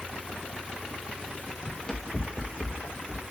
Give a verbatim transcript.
(no speech)